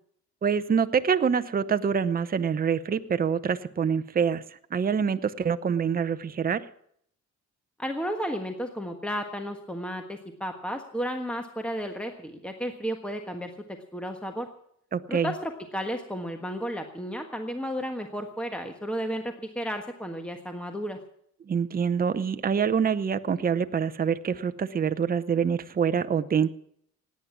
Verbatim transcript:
Pues noté que algunas frutas duran más en el refri, pero otras se ponen feas. ¿Hay alimentos que no convenga refrigerar? Algunos alimentos como plátanos, tomates y papas duran más fuera del refri, ya que el frío puede cambiar su textura o sabor. Ok, Frutas tropicales como el mango o la piña también maduran mejor fuera y solo deben refrigerarse cuando ya están maduras. entiendo. ¿Y hay alguna guía confiable para saber qué frutas y verduras deben ir fuera o dentro?